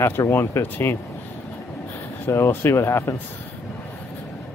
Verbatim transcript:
after one fifteen. So we'll see what happens.